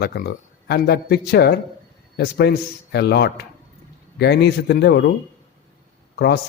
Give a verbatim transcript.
നടക്കുന്നത്. And that picture explains a lot. ഗൈനീസത്തിൻ്റെ ഒരു cross